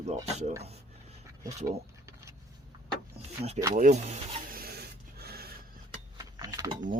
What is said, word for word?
got. So first of all, nice bit of oil, nice bit more.